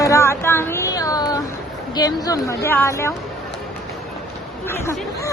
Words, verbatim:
तर आता आम्ही गेम झोन मध्ये आल्या.